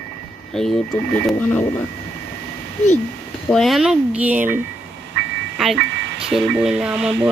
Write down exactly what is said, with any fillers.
আর YouTube video বানাবো না, এই ভয়ানক গেম আর খেলবোই না। আমার